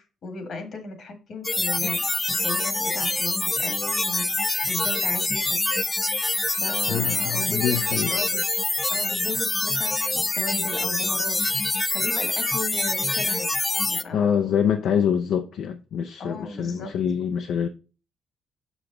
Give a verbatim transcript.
وبيبقى أنت اللي متحكم في المكونات بتاعته وبتقلل و وتزوّد على كيفك. ف وبت دي حقيقة. آه بت آه بتزوّد مثلًا توابل أو بهارات، فبيبقى الأكل شبهك، بيبقى آه، زي ما أنت عايزه بالضبط يعني، مش آه مش ال مش بالضبط. ال مش ال